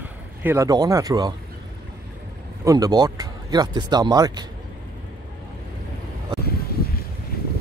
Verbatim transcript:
hela dagen här tror jag. Underbart. Grattis Danmark!